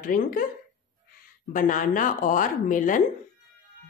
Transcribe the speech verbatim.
drink, बनाना और melon